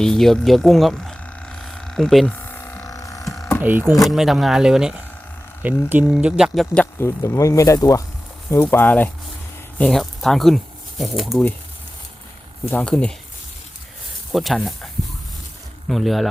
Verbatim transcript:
เหยื่อเหยื่อกุ้งครับกุ้งเป็นไอ้กุ้งเป็นไม่ทำงานเลยวันนี้เห็นกินยักยักยักยักอยู่แต่ไม่ไม่ได้ตัวไม่รู้ปลาอะไรนี่ครับทางขึ้นโอ้โหดูดิดูทางขึ้นดิโคตรชันอ่ะนู่นเรือเรา